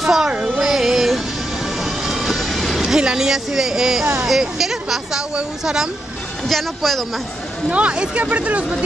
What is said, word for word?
Far away. Y la niña así de, eh, eh, ¿qué les pasa, güey, Saram? Ya no puedo más. No, es que aparte los